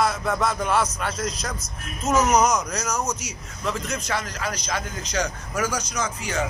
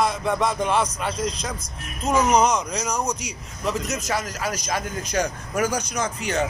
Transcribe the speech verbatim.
بعد العصر عشان الشمس طول النهار هنا اهوتي ما بتغيبش عن عن عن الشارع، ما نقدرش نقعد فيها.